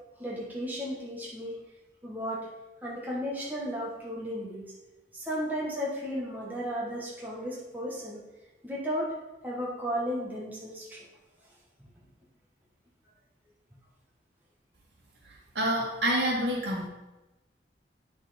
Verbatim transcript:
Dedication teach me what unconditional love truly means. Sometimes I feel mother are the strongest person without ever calling themselves strong. Uh, I agree com-